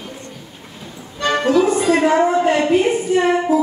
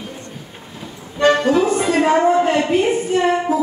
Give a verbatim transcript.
Русская народная песня.